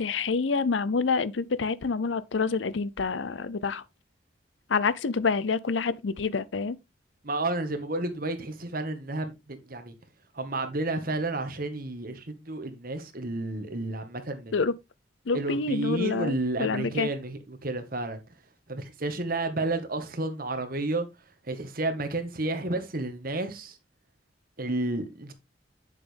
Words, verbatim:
هي معمولة البيوت بتاعتها معمولة على الطراز القديم بتاع بتاعهم، على عكس دبي اللي هي كل حاجة جديدة، فاهم؟ ما اه انا زي ما بقول لك دبي تحسي فعلا انها ب- يعني هم عاملينها فعلا عشان يشدوا الناس ال- اللي عامة الأوروب الأوروبيين الاوروبيين وال... والأمريكان. والامريكان وكده فعلا. فبتحسهاش انها بلد اصلا عربية، هي تحسيها مكان سياحي بس للناس